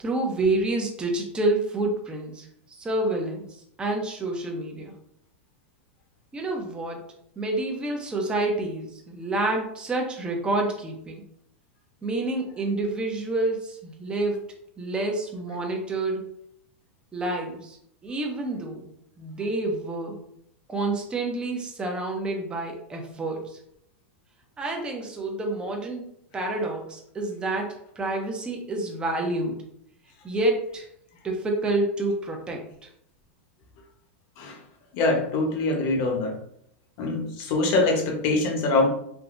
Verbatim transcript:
through various digital footprints, surveillance, and social media. You know what? Medieval societies lacked such record keeping, meaning individuals lived less monitored lives, even though they were constantly surrounded by efforts. I think so. The modern paradox is that privacy is valued, yet difficult to protect. Yeah, totally agreed on that. I mean, social expectations around